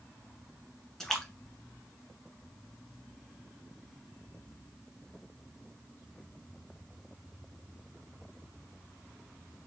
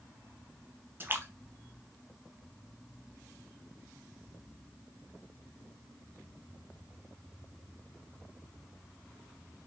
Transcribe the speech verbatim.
(no speech)